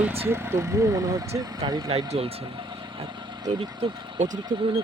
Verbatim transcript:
চলছে তবুও মনে হচ্ছে গাড়ির লাইট জ্বলছে না, অতিরিক্ত অতিরিক্ত পরিমাণে